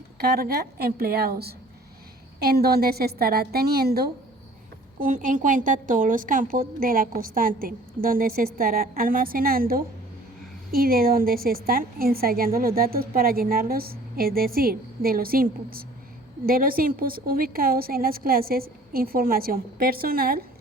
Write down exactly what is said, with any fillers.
carga empleados, en donde se estará teniendo un, en cuenta todos los campos de la constante, donde se estará almacenando y de donde se están ensayando los datos para llenarlos, es decir, de los inputs. De los inputs ubicados en las clases información personal,